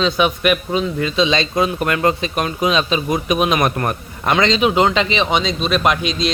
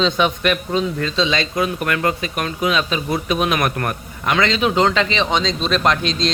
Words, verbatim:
Subscribe করুন, ভিডিওতে like করুন, কমেন্ট বক্সে কমেন্ট করুন আপনার গুরুত্বপূর্ণ মতামত। আমরা কিন্তু ড্রোনটাকে অনেক দূরে পাঠিয়ে দিয়ে